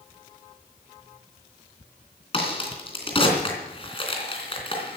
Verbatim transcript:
(no speech)